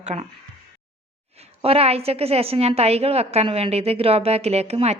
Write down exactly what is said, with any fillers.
വെക്കണം. ഒരാഴ്ചക്ക് ശേഷം ഞാൻ തൈകൾ വെക്കാൻ വേണ്ടി ഇത് ഗ്രോ ബാഗിലേക്ക് മാറ്റി